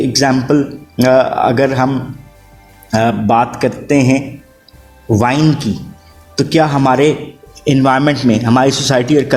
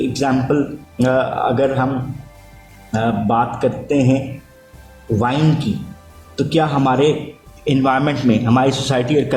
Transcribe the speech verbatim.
example अगर हम बात करते हैं वाइन की, तो क्या हमारे इन्वायरमेंट में, हमारी सोसाइटी और